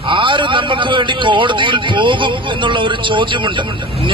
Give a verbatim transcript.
ആര് നമുക്ക് വേണ്ടി കോടതിയിൽ പോകും എന്നുള്ള ഒരു ചോദ്യമുണ്ട്.